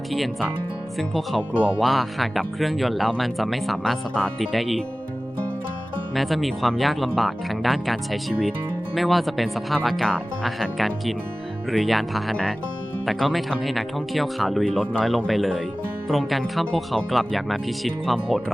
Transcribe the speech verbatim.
ที่เย็นจัดซึ่งพวกเขากลัวว่าหากดับเครื่องยนต์แล้วมันจะไม่สามารถสตาร์ทติดได้อีกแม้จะมีความยากลำบากทางด้านการใช้ชีวิตไม่ว่าจะเป็นสภาพอากาศอาหารการกินหรือยานพาหนะแต่ก็ไม่ทำให้นักท่องเที่ยวขาลุยลดน้อยลงไปเลยตรงกันข้ามพวกเขากลับอยากมาพิชิตความโหด